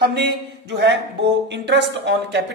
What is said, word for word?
हमने जो है वो इंटरेस्ट ऑन कैपिटल